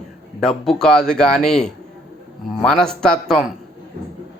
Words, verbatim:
డబ్బు కాదు కానీ మనస్తత్వం